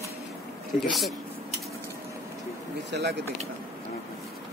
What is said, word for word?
ठीक है, चला के देखा।